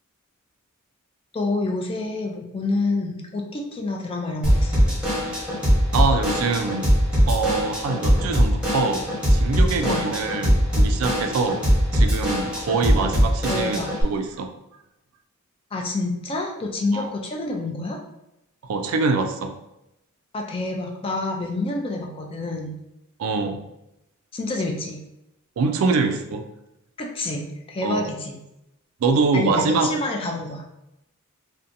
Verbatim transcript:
너 요새 뭐 보는 오티티나 드라마 이런 거 있어? 아, 요즘 어, 한 몇 주 전부터 진격의 거인을 보기 시작해서 지금 거의 마지막 시즌 보고 있어. 아, 진짜? 너 진격 거 최근에 본 거야? 어, 최근에 봤어. 아, 대박. 나 몇 년 전에 봤거든. 어, 진짜 재밌지? 엄청 재밌어. 그치? 어, 대박이지? 너도 아니, 마지막, 며칠 만에 다 본 거야.